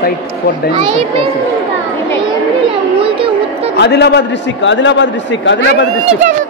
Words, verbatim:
Site for dynamic process. Adilabad district, Adilabad district, Adilabad district.